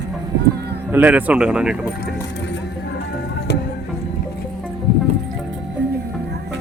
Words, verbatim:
നല്ല രസമുണ്ട് കാണാനായിട്ട് മൊത്തത്തിൽ.